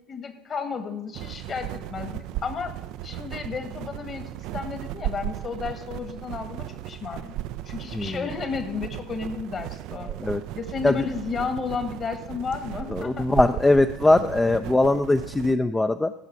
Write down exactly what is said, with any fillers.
biz de kalmadığımız için şikayet etmezdik. Ama şimdi veri tabanı ve yönetim sistemleri dedin ya, ben mesela o dersi o hocadan aldığıma çok pişmanım. Çünkü hiçbir şey öğrenemedim ve çok önemli bir dersti o. Evet. Ya senin de böyle bir... ziyan olan bir dersin var mı? Var, evet var. Ee, bu alanda da hiç iyi değilim bu arada.